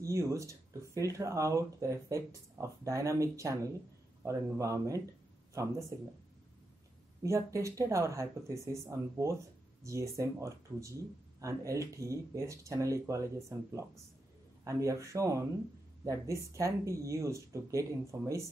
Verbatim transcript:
used to filter out the effects of dynamic channel or environment from the signal. We have tested our hypothesis on both G S M or two G and L T E based channel equalization blocks, and we have shown that this can be used to get information